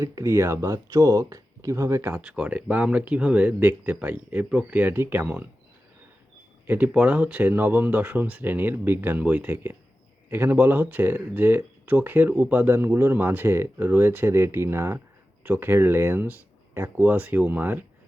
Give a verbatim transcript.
ক্রিয়া বা চোখ কিভাবে কাজ করে বা আমরা কিভাবে দেখতে পাই, এই প্রক্রিয়াটি কেমন, এটি পড়া হচ্ছে নবম দশম শ্রেণীর বিজ্ঞান বই থেকে। এখানে বলা হচ্ছে যে চোখের উপাদানগুলোর মাঝে রয়েছে রেটিনা, চোখের লেন্স, অ্যাকুয়াস হিউমার,